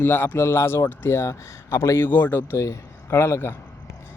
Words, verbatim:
आपल्याला लाज वाटते, आपला इगो हटवतोय, कळालं का?